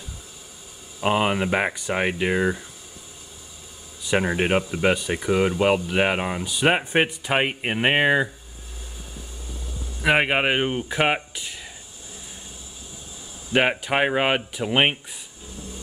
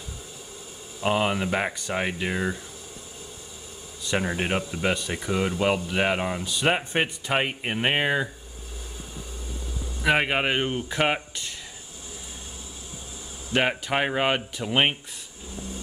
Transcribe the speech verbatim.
on the back side there. Centered it up the best they could, welded that on. So that fits tight in there. Now I got to cut that tie rod to length